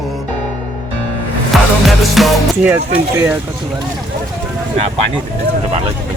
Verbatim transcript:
ঠিক আছে, কত ভালো না পানি দিতে ভালো ছিল।